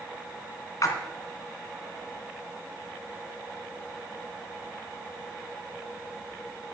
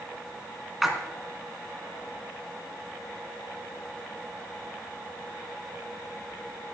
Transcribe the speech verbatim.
(no speech)